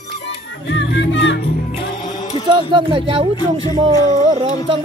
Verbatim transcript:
Kita jom na jauh jong semua orang